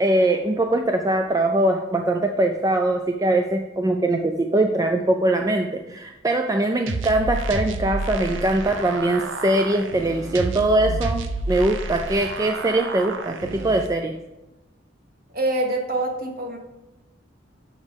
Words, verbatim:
eh, un poco estresada, trabajo bas- bastante pesado, así que a veces como que necesito distraer un poco la mente. Pero también me encanta estar en casa, me encanta también series, televisión, todo eso me gusta. ¿Qué, qué series te gusta? ¿Qué tipo de series? Eh, de todo tipo.